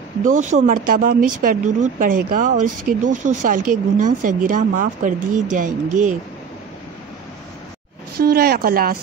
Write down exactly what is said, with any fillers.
दो सौ मरतबा मुझ पर दुरूद पढ़ेगा और इसके दो सौ साल के गुनाह सगीरा माफ़ कर दिए जाएंगे। सूरह इखलास।